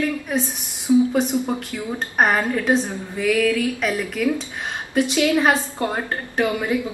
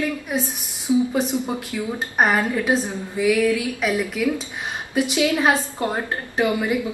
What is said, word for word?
Is super super cute and it is very elegant. The chain has got turmeric